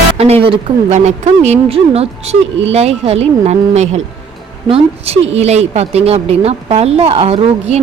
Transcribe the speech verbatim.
அனைவருக்கும் வணக்கம். இன்று நொச்சி இலைகளின் நன்மைகள். நொச்சி இலை பார்த்தீங்க அப்படின்னா பல ஆரோக்கிய